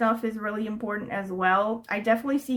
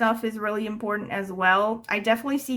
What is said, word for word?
stuff is really important as well. I definitely see